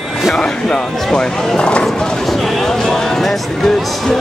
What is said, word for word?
No, no, it's fine. That's the good stuff.